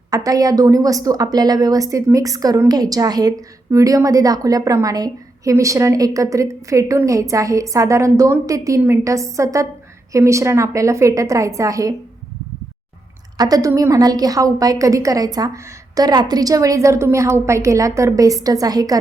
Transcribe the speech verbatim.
आता या दोन्ही वस्तू आपल्याला व्यवस्थित मिक्स करून घ्यायच्या आहेत. व्हिडिओमध्ये दाखवल्याप्रमाणे हे मिश्रण एकत्रित फेटून घ्यायचं आहे. साधारण दोन ते तीन मिनटं सतत हे मिश्रण आपल्याला फेटत राहायचं आहे. आता तुम्ही म्हणाल की हा उपाय कधी करायचा, तर रात्रीच्या वेळी जर तुम्ही हा उपाय केला तर बेस्टच आहे.